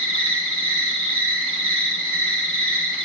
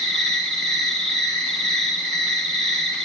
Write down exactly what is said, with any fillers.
(no speech)